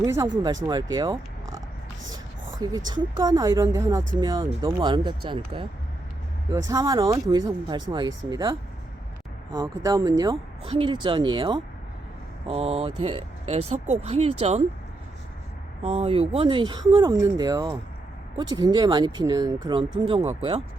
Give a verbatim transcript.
동의상품 발송할게요. 아, 이게 창가나 이런 데 하나 두면 너무 아름답지 않을까요? 이거 사만 원 동의상품 발송하겠습니다. 어, 그 다음은요, 황일전이에요. 어, 대, 석곡 황일전. 어, 요거는 향은 없는데요. 꽃이 굉장히 많이 피는 그런 품종 같고요.